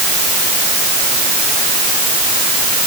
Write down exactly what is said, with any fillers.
(no speech)